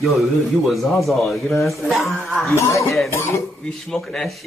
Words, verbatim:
Yo, you, you was Zaza, you know what I'm saying? Nah. You like that, nigga. You smoking that shit.